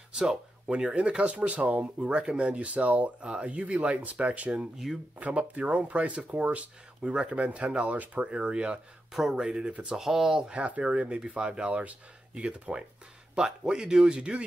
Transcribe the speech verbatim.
So when you're in the customer's home, we recommend you sell uh, a U V light inspection. You come up with your own price, of course. We recommend ten dollars per area, prorated. If it's a hall, half area, maybe five dollars. You get the point. But what you do is you do the